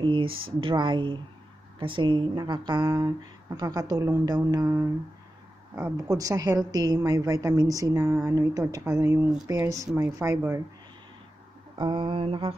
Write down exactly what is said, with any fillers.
is dry. Kasi nakaka, nakakatulong daw na uh, bukod sa healthy, may vitamin C na ano ito, tsaka yung pears, may fiber. Uh, nakaka